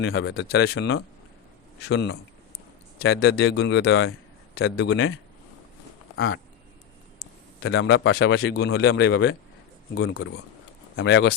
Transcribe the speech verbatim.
হবে, তো চারে শূন্য শূন্য, চার দ্বারা দিয়ে গুণ করতে হয়, চার দুগুণে আট। তাহলে আমরা পাশাপাশি গুণ হলে আমরা এভাবে গুণ করব। আমরা এক